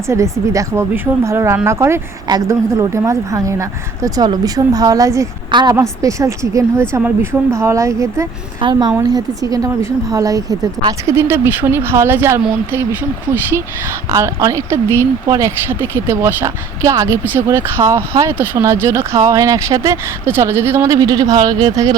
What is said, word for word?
আচ্ছা রেসিপি দেখাবো, ভীষণ ভালো রান্না করে, একদম কিন্তু লোটে মাছ ভাঙে না। তো চলো, ভীষণ ভালো লাগে। আর আমার স্পেশাল চিকেন হয়েছে, আমার ভীষণ ভালো লাগে খেতে, আর মামনি হাতে চিকেনটা আমার ভীষণ ভালো লাগে খেতে। তো আজকে দিনটা ভীষণই ভালো লাগে আর মন থেকে ভীষণ খুশি, আর অনেকটা দিন পর একসাথে খেতে বসা, কেউ আগে পিছিয়ে করে খাওয়া হয় তো শোনার জন্য খাওয়া হয় না একসাথে। তো চলো, যদি তোমাদের ভিডিওটি ভালো লেগে থাকে